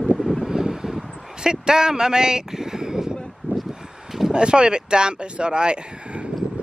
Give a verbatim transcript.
Sit down, mummy. It's probably a bit damp, but it's alright.